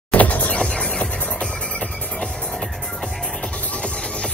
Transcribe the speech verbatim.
(no speech)